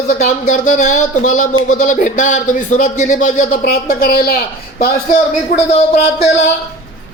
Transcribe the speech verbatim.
काम करताना तुम्हाला मोबदला भेटणार. तुम्ही सुरुवात केली पाहिजे आता प्रार्थना करायला. पास्टर मी कुठे जाऊ प्रार्थनेला?